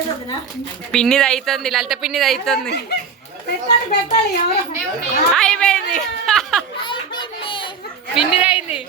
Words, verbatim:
పిన్నిది అవుతుంది, లలిత పిన్నిది అవుతుంది. అయిపోయింది, పిన్నిది అయింది.